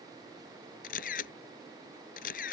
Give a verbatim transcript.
(no speech)